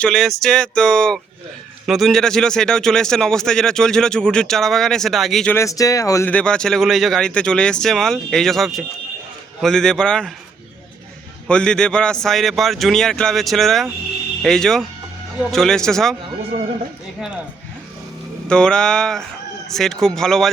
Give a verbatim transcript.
চলে এসছে, তো নতুন যেটা ছিল সেটাও চলে এসছে। অবস্থায় যেটা চলছিল চুকুরচুর চারা বাগানে সেটা আগেই চলে এসছে। হলদিদেপাড়া ছেলেগুলো এই যে গাড়িতে চলে এসছে মাল, এই যে সব হলদিদেপাড়ার হলদিদেপাড়ার সাইড এপার জুনিয়র ক্লাবের ছেলেরা এই যে চলে এসছে সব। তো ওরা সেট খুব ভালো